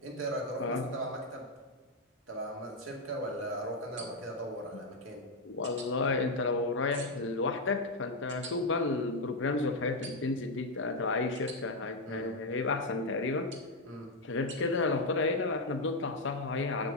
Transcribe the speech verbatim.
انت ايه رايك، اروح مثلا ف تبع مكتب، تبع شركه، ولا اروح انا وبعد كده ادور على مكان؟ والله انت لو رايح لوحدك فانت شوف بقى البروجرامز والحاجات اللي بتنزل دي تبع اي شركه هت- امم. هيبقى احسن تقريبا. امم. غير كده لو طلع ايه، لا احنا بنطلع صح ايه على